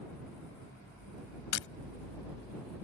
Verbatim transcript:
(no speech)